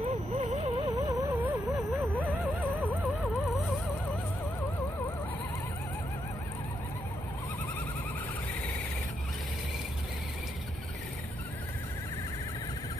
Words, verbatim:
(no speech)